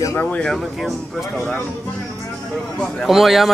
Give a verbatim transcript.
Andamos llegando aquí a un restaurante. ¿Cómo se llama?